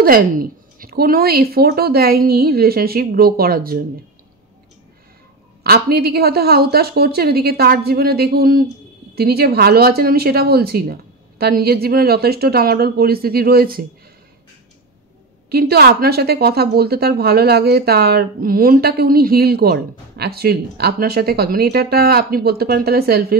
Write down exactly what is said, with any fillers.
দেননি, কোনো এফোর্টও দেয়নি রিলেশনশিপ গ্রো করার জন্য। আপনি এদিকে হয়তো হাউতাশ করছেন, এদিকে তার জীবনে দেখুন তিনি যে ভালো আছেন আমি সেটা বলছি না, তার নিজের জীবনে যথেষ্ট ডামাডোল পরিস্থিতি রয়েছে, কিন্তু আপনার সাথে কথা বলতে তার ভালো লাগে, তার মনটাকে উনি হিল করেন অ্যাকচুয়ালি আপনার সাথে কথা, মানে এটা একটা আপনি বলতে পারেন তাহলে সেলফ